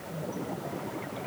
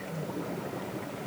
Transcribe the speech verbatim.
(no speech)